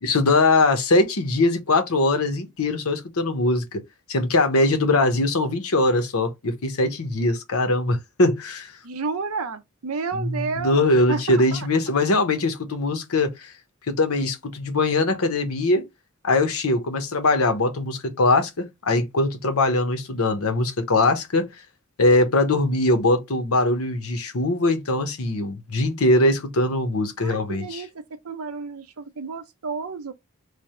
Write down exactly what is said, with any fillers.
Isso dá sete dias e quatro horas inteiros só escutando música. Sendo que a média do Brasil são vinte horas só. E eu fiquei sete dias, caramba. Jura? Meu Não, Deus! eu não tinha nem dimensão. Mas realmente eu escuto música, porque eu também escuto de manhã na academia. Aí eu chego, começo a trabalhar, boto música clássica. Aí quando eu tô trabalhando ou estudando, é música clássica. É, para dormir, eu boto barulho de chuva. Então, assim, o dia inteiro é escutando música Ai, que realmente. delícia! Você põe barulho de chuva, que gostoso!